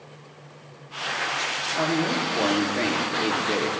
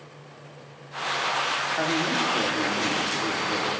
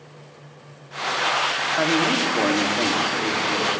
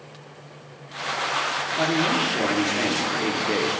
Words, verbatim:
How many ones do you get?